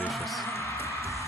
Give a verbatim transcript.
Peace.